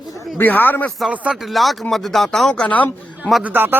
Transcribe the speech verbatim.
बिहार में सड़सठ लाख मतदाताओं का नाम मतदाता